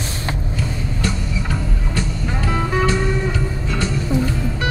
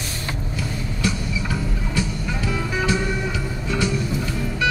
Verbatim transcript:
(no speech)